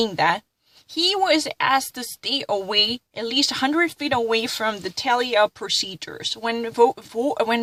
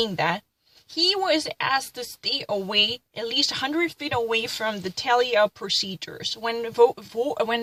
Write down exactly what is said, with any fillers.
that he was asked to stay away, at least one hundred feet away from the tele procedures. When, vo vo when